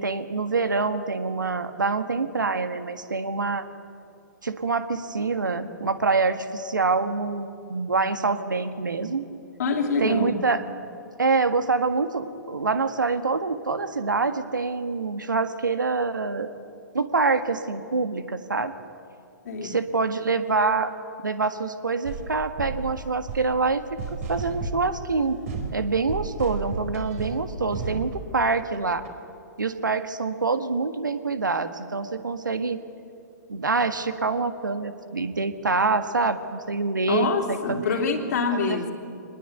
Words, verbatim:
tem, no verão tem uma, lá não tem praia, né, mas tem uma, tipo uma piscina, uma praia artificial no, lá em South Bank mesmo. Olha que legal. Tem muita, é, eu gostava muito, lá na Austrália, em todo, toda a cidade tem churrasqueira no parque, assim, pública, sabe? É. Que você pode levar, levar suas coisas e ficar, pega uma churrasqueira lá e fica fazendo um churrasquinho. É bem gostoso, é um programa bem gostoso, tem muito parque lá. E os parques são todos muito bem cuidados, então você consegue ah, esticar uma cama e deitar, sabe? Consegue ler, Nossa, consegue fazer, aproveitar mesmo.